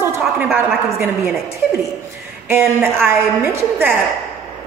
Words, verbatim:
talking about it like it was going to be an activity. And I mentioned that